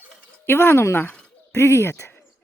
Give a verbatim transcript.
Івановна, привіт!